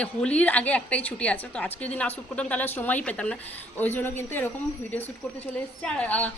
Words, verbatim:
হোলির আগে একটাই ছুটি আছে, তো আজকে যদি না শ্যুট করতাম তাহলে সময়ই পেতাম না, ওই জন্য কিন্তু এরকম ভিডিও শ্যুট করতে চলে এসেছে। আর